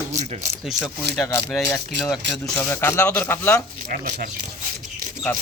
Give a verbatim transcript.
দুইশো কুড়ি টাকা প্রায় এক কিলো এক কিলো দুশো হবে। কাতলা কত? কাতলা